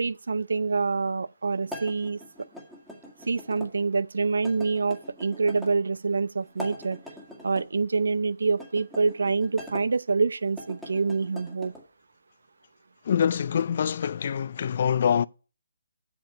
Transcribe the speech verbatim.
read something uh, or see see something that remind me of incredible resilience of nature or ingenuity of people trying to find a solutions. It gave me a hope. That's a good perspective to hold on.